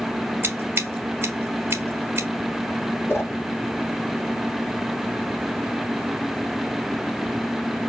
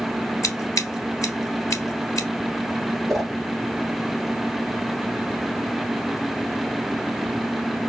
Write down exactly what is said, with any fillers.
(no speech)